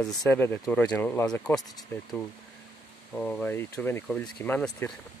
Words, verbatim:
za sebe, da je tu rođen Laza Kostić, da je tu ovaj, čuveni Koviljski manastir.